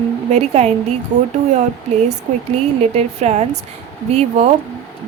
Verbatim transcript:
very kindly go to your place quickly, Little France. We were